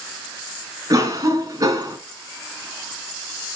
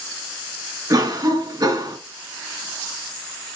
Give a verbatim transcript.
(no speech)